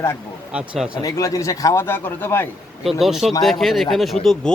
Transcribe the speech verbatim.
রাখবো। আচ্ছা আচ্ছা, এগুলা জিনিসে খাওয়া দাওয়া করে তো ভাই। তো দর্শক দেখেন এখানে শুধু